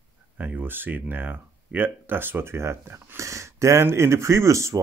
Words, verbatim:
And you will see it now. Yeah, that's what we had there. Then in the previous one,